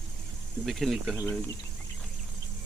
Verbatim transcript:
দেখে নিতে হবে।